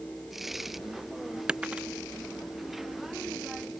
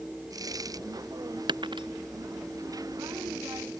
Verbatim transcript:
(no speech)